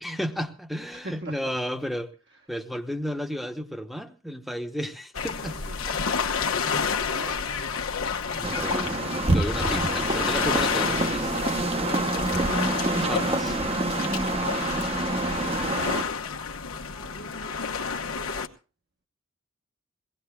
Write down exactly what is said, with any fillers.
No, pero pues Smallville no es la ciudad de Superman, el país de... Te doy una pista. Esta es la primera que vas a contestar. Vamos.